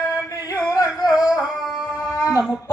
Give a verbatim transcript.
இந்த